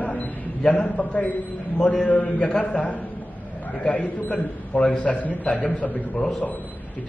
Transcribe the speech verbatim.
Jangan pakai model Jakarta. D K I itu kan polarisasinya tajam sampai ke pelosok.